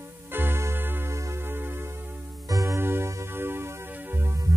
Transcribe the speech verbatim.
(no speech)